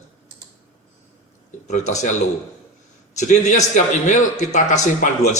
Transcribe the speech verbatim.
Prioritasnya low. Jadi intinya setiap email kita kasih panduan